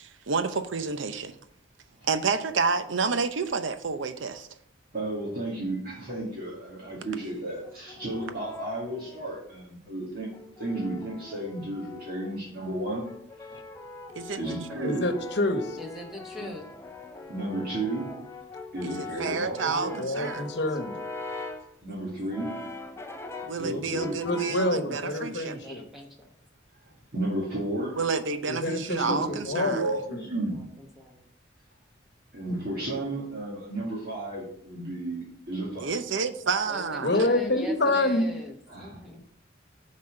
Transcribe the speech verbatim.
Wonderful presentation. And Patrick, I nominate you for that four-way test. Uh, well, thank you. Thank you. I, I appreciate that. So uh, I will start. And the thing, things we think, say, and do as Rotarians. Number one. Is it is the truth? Is it the truth? Is it the truth? Number two. Is, is it fair to all concerned? concerned? Number three. Will it build goodwill and better friendship? Number four. Will it be beneficial to all concerned? And for some, uh, number five would be, is it fun? Is it fun? Will it be fun?